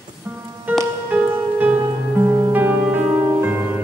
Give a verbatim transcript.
(no speech)